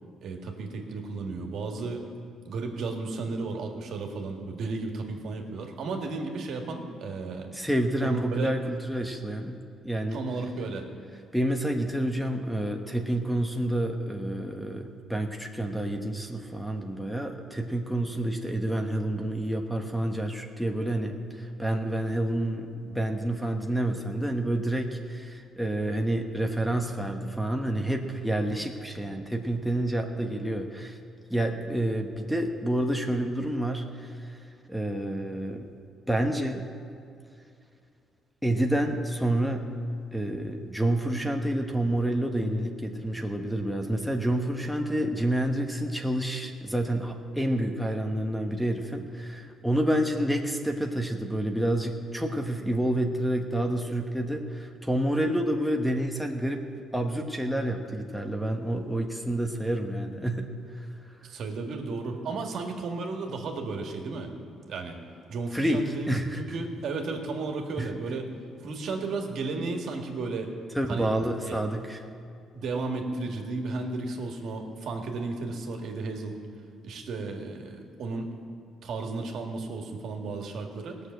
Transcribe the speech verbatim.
E, tapping tekniğini kullanıyor. Bazı garip caz müzisyenleri var altmışlara falan. Böyle deli gibi tapping falan yapıyorlar. Ama dediğin gibi şey yapan... E, Sevdiren, popüler kültüre aşılayan. Yani tam olarak böyle. Benim mesela gitar hocam e, tapping konusunda e, ben küçükken daha yedinci sınıf falandım bayağı. Tapping konusunda işte Eddie Van Halen bunu iyi yapar falan carçut diye böyle hani ben Van Halen'ın bandını falan dinlemesem de hani böyle direkt e, hani referans verdi falan. Hani hep yerleşik bir şey yani. Tapping denince akla geliyor. Ya, e, bir de bu arada şöyle bir durum var. E, bence Eddie'den sonra John Frusciante ile Tom Morello da yenilik getirmiş olabilir biraz. Mesela John Frusciante, Jimi Hendrix'in çalış zaten en büyük hayranlarından biri herifin. Onu bence next step'e taşıdı böyle birazcık çok hafif evolve ettirerek daha da sürükledi. Tom Morello da böyle deneysel garip absürt şeyler yaptı gitarla. Ben o, o ikisini de sayarım yani. Sayılabilir, doğru. Ama sanki Tom Morello daha da böyle şey değil mi? Yani John Frusciante çünkü evet evet tam olarak öyle. Böyle Frusciante biraz geleneği sanki böyle tabii hani, bağlı, e, sadık. Devam ettirici değil. Hendrix olsun, o funk eden gitarist var Eddie Hazel. İşte e, onun tarzına çalması olsun falan bazı şarkıları.